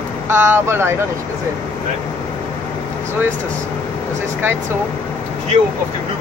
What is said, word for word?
aber leider nicht gesehen. Nein. So ist es. Das ist kein Zoo. Hier oben auf dem Hügel.